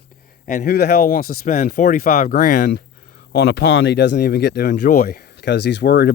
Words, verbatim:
And who the hell wants to spend forty-five grand on a pond he doesn't even get to enjoy because he's worried